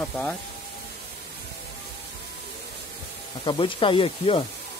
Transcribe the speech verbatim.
À tarde. Acabou de cair aqui, ó.